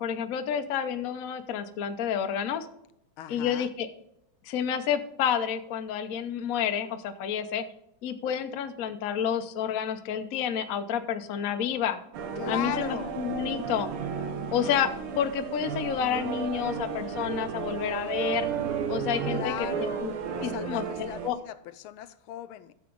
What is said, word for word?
Por ejemplo, otro día estaba viendo uno de trasplante de órganos, y yo Ajá. dije: "Se me hace padre cuando alguien muere, o sea, fallece, y pueden trasplantar los órganos que él tiene a otra persona viva". A mí se me hace Claro. muy bonito. O sea, porque puedes ayudar a niños, a personas a volver a ver. O sea, hay gente que Claro, tiene y es como salvarles la vida a personas jóvenes.